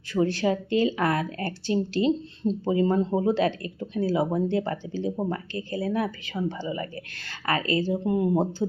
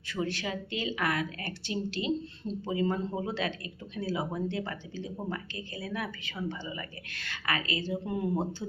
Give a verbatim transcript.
সরিষার তেল আর এক চিমটি পরিমাণ হলুদ আর একটুখানি লবণ দিয়ে পাটালি লেবু মাখিয়ে খেলে না ভীষণ ভালো লাগে। আর এইরকম মধ্য